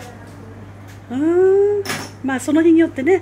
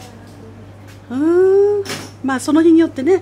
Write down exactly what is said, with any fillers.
うん、まあその日によってね